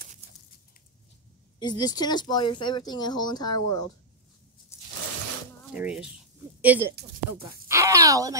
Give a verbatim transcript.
Is this tennis ball your favorite thing in the whole entire world? No. There he is. Is it? Oh, God. Ow!